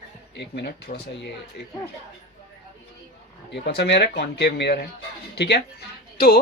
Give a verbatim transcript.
एक मिनट, थोड़ा सा ये एक मिनट, ये कौन सा मिरर है? कॉनकेव मिरर है, ठीक है। तो